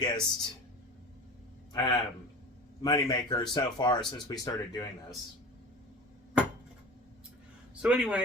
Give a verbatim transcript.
biggest um, moneymaker so far since we started doing this. So anyway.